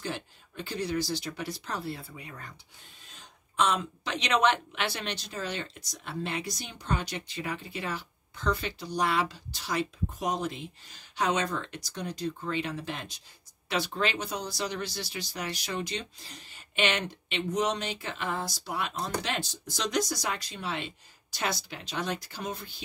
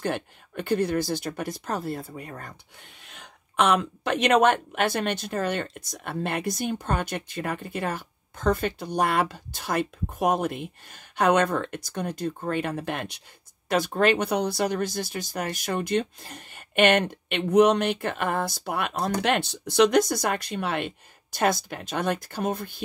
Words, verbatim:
Good. It could be the resistor, but it's probably the other way around. Um, but you know what? As I mentioned earlier, it's a magazine project. You're not going to get a perfect lab type quality. However, it's going to do great on the bench. It does great with all those other resistors that I showed you. And it will make a spot on the bench. So this is actually my test bench. I like to come over here.